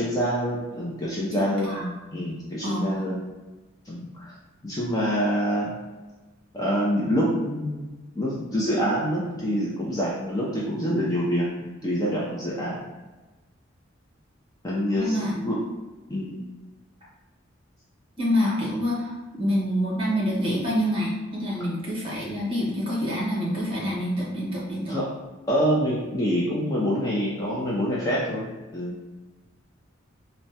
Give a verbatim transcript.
chuyên gia hơn, ừm, kiểu, chuyên gia hơn, À. ừm, kiểu, chuyên gia Ờ. hơn. Ừm, nói chung là, ờ, những lúc lúc từ dự án lúc thì cũng rảnh, mà lúc thì cũng rất là nhiều việc, tùy giai đoạn của dự án. Ờ, nhiều Nhưng s mà ví dụ ừm. Nhưng mà, kiểu, ơ, mình một năm mình được nghỉ bao nhiêu ngày? Hay là mình cứ phải, a, ví dụ như có dự án là mình cứ phải làm liên tục, liên tục, liên tục? Không, ơ, mình nghỉ cũng mười bốn ngày, có mười bốn ngày phép thôi. Ừ.